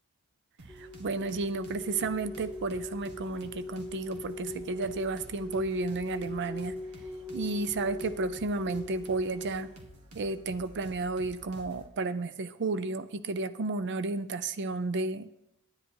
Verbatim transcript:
Bueno, Gino, precisamente por eso me comuniqué contigo, porque sé que ya llevas tiempo viviendo en Alemania y sabes que próximamente voy allá. Eh, tengo planeado ir como para el mes de julio y quería como una orientación de,